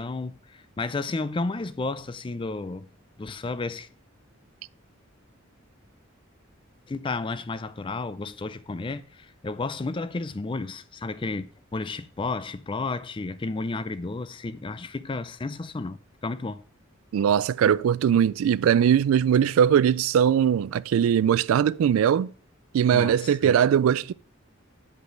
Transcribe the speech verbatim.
Então, mas assim, o que eu mais gosto assim do, do Subway é assim, tá um lanche mais natural, gostoso de comer. Eu gosto muito daqueles molhos, sabe? Aquele molho chipotle, chiplote, aquele molhinho agridoce. Eu acho que fica sensacional. Fica muito bom. Nossa, cara, eu curto muito. E pra mim, os meus molhos favoritos são aquele mostarda com mel e maionese Nossa, temperada. Eu gosto.